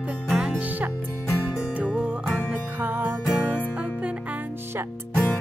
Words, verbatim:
open and shut. The door on the car goes open and shut.